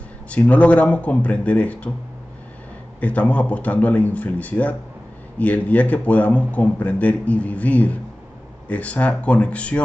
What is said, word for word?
Si no logramos comprender esto, estamos apostando a la infelicidad. Y el día que podamos comprender y vivir esa conexión